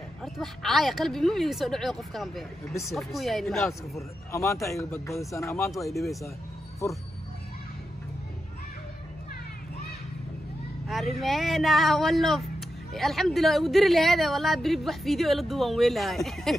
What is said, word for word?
أرت وح عاية قلبي مو يسود عيق قف كان بيه بس قفكو يا الناس كفر أمانته أي بدبس أنا أمانته أي دبيس فر أرمينا والله الحمد لله ودري لي هذا والله بريب واحد فيديو إلى الضوان ويلا